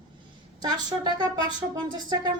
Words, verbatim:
চারশো টাকা, পাঁচশো পঞ্চাশ টাকার